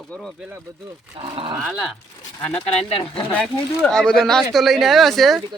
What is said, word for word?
કરો પેલા બધું હાલા આ નકર અંદર નાખી દઉં આ બધો નાસ્તો લઈને આવ્યા છે